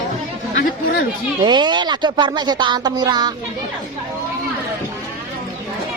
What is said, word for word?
Angkat pura lho, Ci. Eh, lagi bar mek saya tak antem ira.